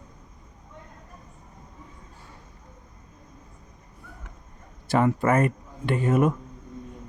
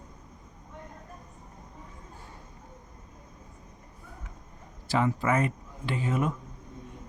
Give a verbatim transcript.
চাঁদ প্রায় ঢেকে গেল।